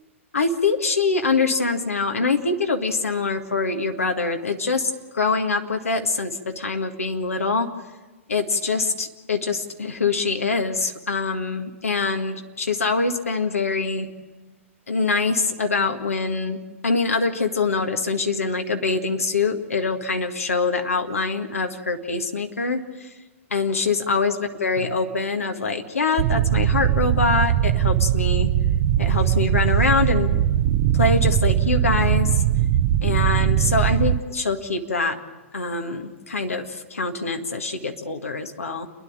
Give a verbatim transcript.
I think she understands now, and I think it'll be similar for your brother. It's just growing up with it since the time of being little. It's just it just who she is. Um, and she's always been very nice about when, I mean, other kids will notice when she's in like a bathing suit, it'll kind of show the outline of her pacemaker. And she's always been very open of like, yeah, that's my heart robot. It helps me It helps me run around and play just like you guys. And so I think she'll keep that um, kind of countenance as she gets older as well.